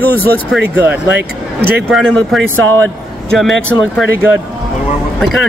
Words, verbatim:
Eagles looks pretty good. Like, Jake Brennan looked pretty solid. Joe Mixon looked pretty good. I kind of